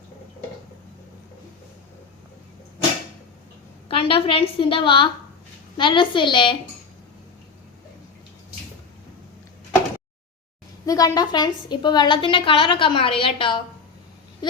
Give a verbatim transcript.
കണ്ടോ ഫ്രണ്ട്സിന്റെ വാ, നല്ല രസമില്ലേ? ഇത് കണ്ടോ ഫ്രണ്ട്സ്, ഇപ്പൊ വെള്ളത്തിന്റെ കളറൊക്കെ മാറി കേട്ടോ. ഇത്